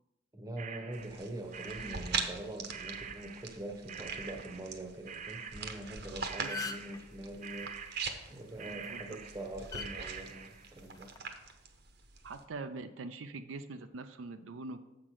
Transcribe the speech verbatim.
لا لا لا، دي حقيقة وكمان يعني الكهرباء ممكن تكون بتخش بقى عشان تقصد بقى في المية وكده فاهم؟ إن هي مثلا لو اتعرض منه في المية وبقى حاجات بقى عارفين معينة والكلام ده. حتى تنشيف الجسم ذات نفسه من الدهون